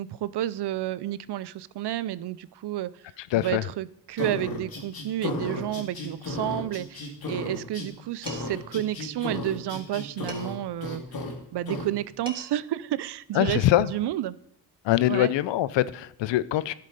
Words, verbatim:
on propose, heu, uniquement les choses qu'on aime et donc du coup, heu, Ah tout on à va fait. être qu'avec des contenus et des gens, bah, qui nous ressemblent et et est-ce que du coup cette connexion, elle devient pas finalement, heu, bah, déconnectante du Ah c'est reste ça, du monde? un Ouais. éloignement en fait. Parce que quand tu